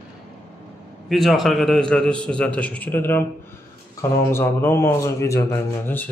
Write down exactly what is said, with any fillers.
Video oxiriga kadar izlediğiniz için sizden teşekkür ederim. Kanalımıza abone olmanızı, video beğenmenizi